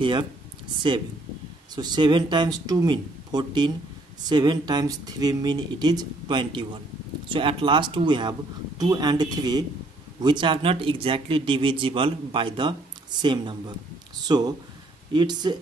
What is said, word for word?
here seven. So seven times two mean fourteen, seven times three mean it is twenty-one. So at last we have two and three which are not exactly divisible by the same number. So its